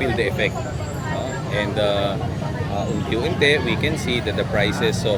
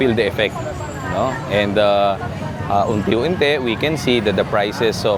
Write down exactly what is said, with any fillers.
feel the effect, no? And uh, uh, unti-unti, we can see that the prices of